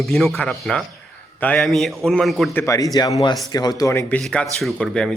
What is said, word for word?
দিনও খারাপ না, তাই আমি অনুমান করতে পারি যে আম্মু আজকে হয়তো অনেক বেশি কাজ শুরু করবে। আমি